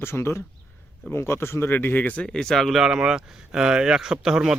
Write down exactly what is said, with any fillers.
সুন্দর এবং কত সুন্দর রেডি হয়ে গেছে এই চাগুলো। আর আমরা এক সপ্তাহের মধ্যে